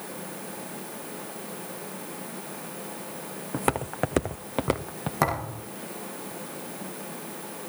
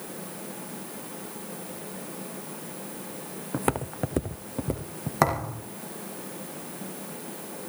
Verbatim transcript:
(no speech)